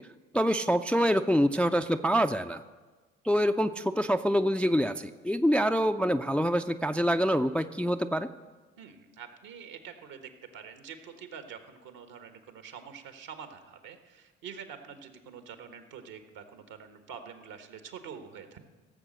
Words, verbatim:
তবে সবসময় এরকম উৎসাহটা আসলে পাওয়া যায় না। তো এরকম ছোট সাফল্যগুলি যেগুলি আছে, এগুলি আরো মানে ভালোভাবে আসলে কাজে লাগানোর উপায় কি হতে পারে? হুম, আপনি এটা করে দেখতে পারেন যে প্রতিবার যখন কোনো ধরনের কোনো সমস্যার সমাধান হবে, ইভেন আপনার যদি কোনো ধরনের প্রজেক্ট বা কোনো ধরনের প্রবলেম গুলো আসলে ছোটও হয়ে থাকে,